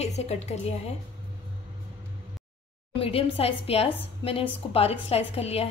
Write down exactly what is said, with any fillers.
इसे कट कर लिया है। मीडियम साइज प्याज मैंने इसको बारीक स्लाइस कर लिया है।